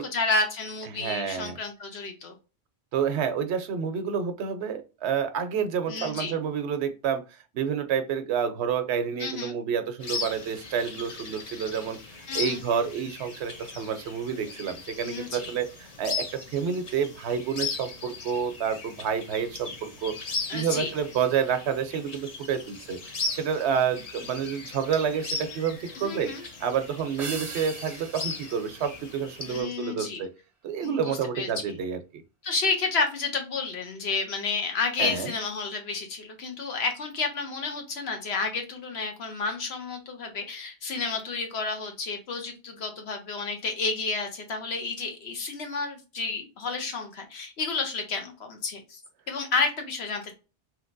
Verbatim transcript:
যারা আছেন মুভি হ্যাঁ। সংক্রান্ত জড়িত। তো হ্যাঁ, ওই যে আসলে মুভিগুলো হতে হবে আ আগের যেমন উম সালমান জি। শাহর মুভিগুলো দেখতাম। বিভিন্ন টাইপের আ ঘরোয়া কাহিনী নিয়ে হু, কিন্তু হু। মুভি এত সুন্দর বানাইতো। স্টাইল গুলো সুন্দর ছিল। যেমন হুম। 'এই ঘর এই সংসার' একটা সালমান শাহর মুভি দেখছিলাম। সেখানে উম কিন্তু জি। আসলে অ্যা একটা ফ্যামিলিতে ভাই-বোনের সম্পর্ক, তারপর ভাই-ভাইয়ের সম্পর্ক আ কিভাবে জি। আসলে বজায় রাখা যায় সেগুলো কিন্তু ফুটায় তুলছে। সেটার আ মানে যদি ঝগড়া লাগে সেটা কিভাবে ঠিক হু, করবে? হু। আবার যখন মিলেমিশে থাকবে তখন কি করবে? সবকিছু এখানে সুন্দরভাবে উম তুলে জি। ধরছে। তো এগুলো বুঝতে মোটামুটি পেরেছি। কাজে দেয় আরকি। তো সেই ক্ষেত্রে আপনি যেটা বললেন যে মানে আগে হ্যাঁ। সিনেমা হলটা বেশি ছিল। কিন্তু এখন কি আপনার মনে হচ্ছে না যে আগের তুলনায় এখন মানসম্মতভাবে সিনেমা তৈরি করা হচ্ছে, প্রযুক্তিগতভাবে অনেকটা এগিয়ে আছে। তাহলে এই যে এই সিনেমার যেই হলের সংখ্যা এগুলো আসলে কেন কমছে? এবং আরেকটা বিষয় জানতে